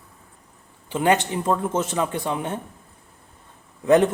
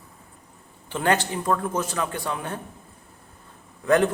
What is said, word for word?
तो next important question आपके सामने है, वैल्यू